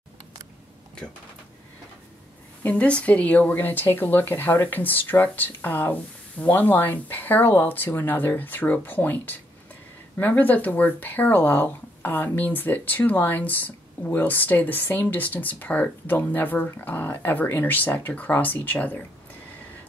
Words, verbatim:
Go. In this video, we're going to take a look at how to construct uh, one line parallel to another through a point. Remember that the word parallel uh, means that two lines will stay the same distance apart. They'll never uh, ever intersect or cross each other.